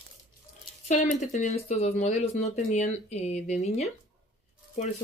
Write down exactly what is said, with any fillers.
Solamente tenían estos dos modelos, no tenían eh, de niña. Por eso